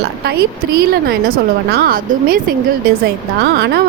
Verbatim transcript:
Type த்ரீயில் நான் என்ன சொல்லுவேன்னா அதுவுமே சிங்கிள் டிசைன் தான். ஆனால்